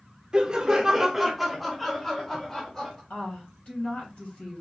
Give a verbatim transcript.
Ah, do not deceive